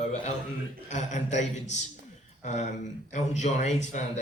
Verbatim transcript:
Elton uh, and David's um, Elton John AIDS Foundation.